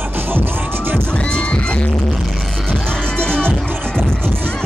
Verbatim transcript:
(no speech)